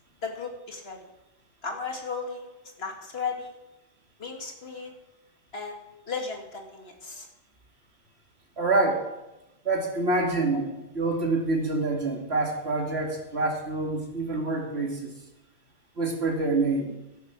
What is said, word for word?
The group is ready. Cameras rolling, snacks ready, memes create, and legend continues. Alright, let's imagine the ultimate digital legend. Past projects, classrooms, even workplaces whisper their name.